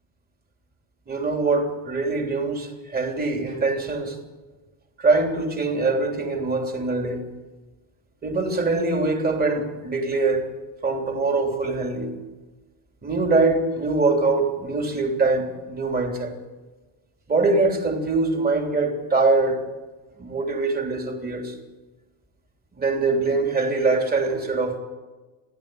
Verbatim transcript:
You know what really ruins healthy intentions? Trying to change everything in one single day. People suddenly wake up and declare from tomorrow full healthy. New diet, new workout, new sleep time, new mindset. Body gets confused, mind gets tired, motivation disappears. Then they blame healthy lifestyle instead of